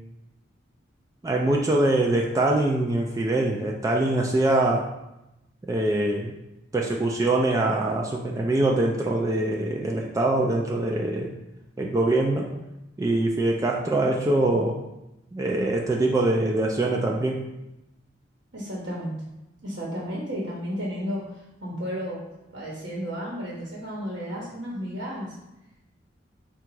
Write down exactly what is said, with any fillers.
hay mucho de, de Stalin en Fidel. Stalin hacía eh, persecuciones a, a sus enemigos dentro del Estado, dentro del gobierno, y Fidel Castro ha hecho eh, este tipo de, de acciones también. Exactamente, exactamente, y también teniendo a un pueblo padeciendo hambre, entonces cuando le das unas migajas,